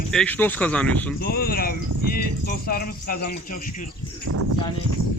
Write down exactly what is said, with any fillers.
Eş dost kazanıyorsun. Doğrudur abi. İyi dostlarımız kazandık çok şükür. Yani